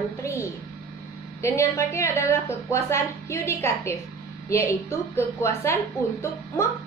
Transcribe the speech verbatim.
menteri. Dan yang terakhir adalah kekuasaan yudikatif, yaitu kekuasaan untuk